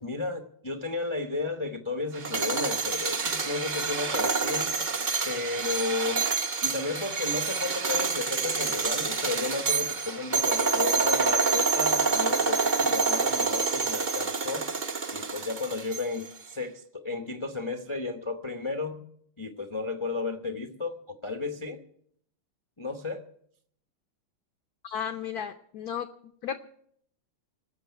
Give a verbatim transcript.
Mira, yo tenía la idea de que todavía se estudió en este, no sé por qué me pareció, pero... Y también porque no sé cuántos años empecé a conjugar, pero yo me acuerdo que por ejemplo cuando yo iba a la prepa, no sé si me alcanzó, y pues ya cuando yo iba en sexto, en quinto semestre ya entró a primero, y pues no recuerdo haberte visto, o tal vez sí, no sé. Ah, mira, no, creo